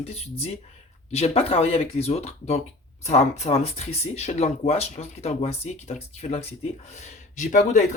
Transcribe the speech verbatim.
tu te dis, j'aime pas travailler avec les autres, donc ça va, ça va me stresser, je fais de l'angoisse, je suis une personne qui est angoissée, qui, qui fait de l'anxiété. J'ai pas goût d'aller